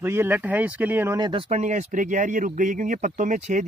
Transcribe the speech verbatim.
तो ये लट है, इसके लिए इन्होंने दस पन्नी का स्प्रे किया है। ये रुक गई है क्योंकि ये पत्तों में छेद